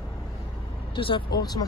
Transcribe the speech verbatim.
Does have automatic